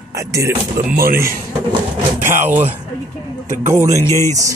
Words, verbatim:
I did it for the money, the power, the Golden Gates.